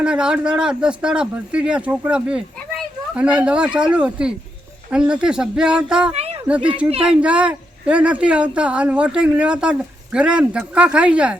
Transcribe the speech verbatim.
આઠ દાડા દસ દાડા ભરતી રહ્યા છોકરા બે અને દવા ચાલુ હતી અને નથી સભ્ય આવતા, નથી ચૂંટાઈને જાય એ નથી આવતા અને વોટિંગ લેવાતા ઘરે એમ ધક્કા ખાઈ જાય.